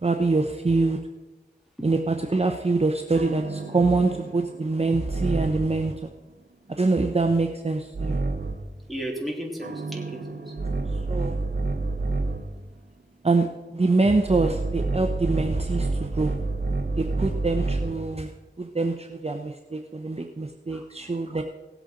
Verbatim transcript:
probably your field, in a particular field of study that is common to both the mentee and the mentor. I don't know if that makes sense to you. Yeah, it's making sense. It's making sense. So, and the mentors, they help the mentees to grow. They put them through, put them through their mistakes. When they make mistakes, show them